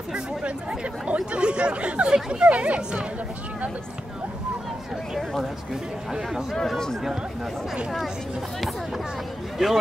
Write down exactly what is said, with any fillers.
Oh, that's good. I, that was, that was, yeah, no,